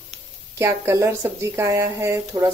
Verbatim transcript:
क्या कलर सब्जी का आया है, थोड़ा